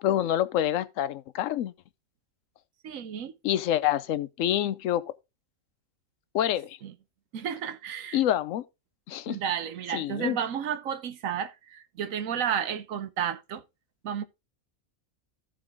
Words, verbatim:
pues uno lo puede gastar en carne. Sí. Y se hacen pincho, whatever. Sí. Y vamos. Dale, mira, sí. Entonces vamos a cotizar. Yo tengo la, el contacto. Vamos